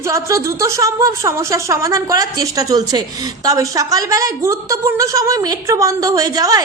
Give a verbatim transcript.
যত দ্রুত সম্ভব সমস্যার সমাধান করার চেষ্টা চলছে। তবে সকালবেলায় গুরুত্বপূর্ণ সময় মেট্রো বন্ধ হয়ে যাওয়ায়